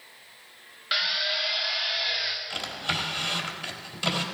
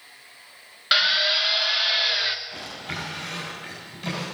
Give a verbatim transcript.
(no speech)